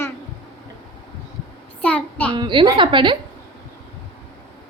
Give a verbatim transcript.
சாப்பிட்டேன். என்ன சாப்பாடு?